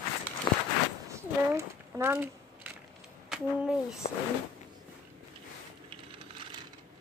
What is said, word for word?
No, and I'm Mason.